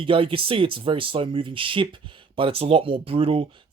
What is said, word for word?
you go. You can see it's a very slow moving ship, but it's a lot more brutal.